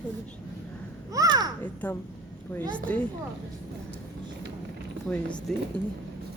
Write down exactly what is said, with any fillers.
І там поїзди, поїзди і